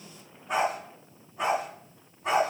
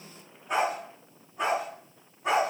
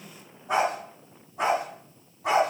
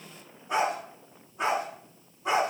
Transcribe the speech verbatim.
(no speech)